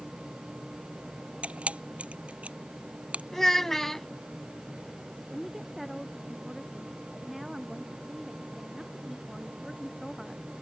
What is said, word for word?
Mama. When we get settled in order to now I'm going to see that you get enough to eat while you're working so hard.